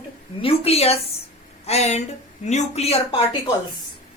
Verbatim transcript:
nucleus and nuclear particles.